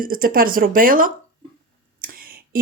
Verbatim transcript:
тепер зробила.